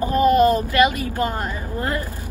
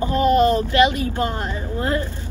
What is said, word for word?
Oh, belly button. What?